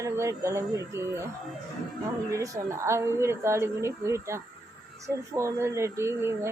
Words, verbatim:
பேர் கிளம்பியிருக்கீங்க அப்படின்னு சொல்லி சொன்னான். அவன் வீடு காலி பண்ணி போயிட்டான். சரி ஃபோனும் இல்லை டிவியும்